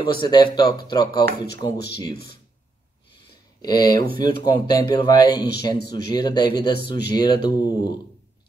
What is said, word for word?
Você deve trocar o filtro de combustível. É, o filtro, com o tempo, ele vai enchendo de sujeira devido à sujeira do